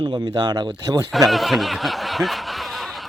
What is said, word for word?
겁니다 라고 대본에 나올 거니까